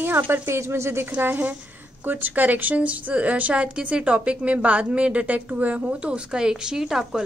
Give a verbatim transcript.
यहाँ पर पेज मुझे दिख रहा है कुछ करेक्शंस शायद किसी टॉपिक में बाद में डिटेक्ट हुए हो, तो उसका एक शीट आपको